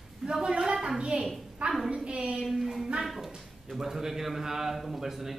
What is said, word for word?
Luego Lola también. Vamos, eh, Marco. Yo he puesto que quiero mejorar como persona.